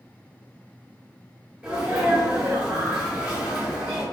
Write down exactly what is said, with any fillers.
(no speech)